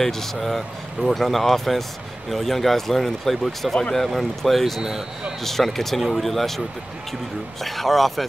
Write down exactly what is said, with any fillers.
Just uh, we're working on the offense, you know, young guys learning the playbook, stuff like that, learning the plays, and uh, just trying to continue what we did last year with the Q B groups. Our offense